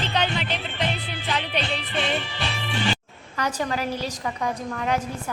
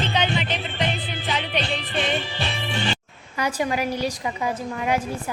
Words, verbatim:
આવતીકાલ માટે પ્રિપેરેશન ચાલુ થઈ ગઈ છે. આ છે અમારા નિલેશ કાકા જે મહારાજની